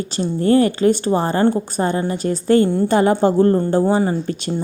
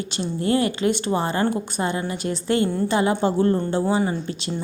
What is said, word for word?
ఇచ్చింది. అట్లీస్ట్ వారానికి ఒకసారి అన్న చేస్తే ఇంత అలా పగుళ్ళు ఉండవు అని అనిపించింది.